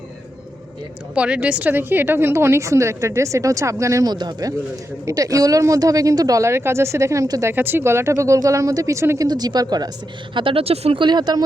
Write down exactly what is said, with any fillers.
পরের ড্রেসটা দেখি, এটাও কিন্তু অনেক সুন্দর একটা ড্রেস। এটা হচ্ছে আফগানের মধ্যে হবে, এটা ইয়েলোর মধ্যে হবে, কিন্তু ডলারের কাজ আছে। দেখেন আমি একটু দেখাচ্ছি, গলাটা হবে গোল গলার মধ্যে, পিছনে কিন্তু জিপার করা আছে। হাতাটা হচ্ছে ফুলকলি হাতার মধ্যে।